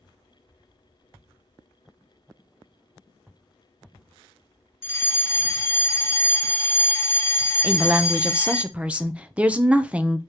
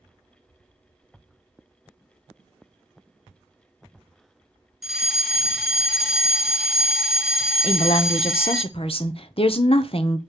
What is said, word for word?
In the language of such a person, there's nothing